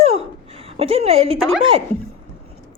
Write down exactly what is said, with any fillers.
Tu. Macam mana elite terlibat?